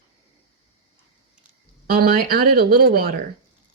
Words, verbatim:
Um, I added a little water.